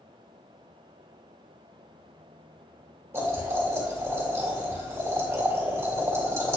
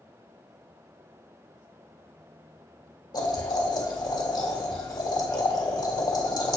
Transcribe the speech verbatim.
(no speech)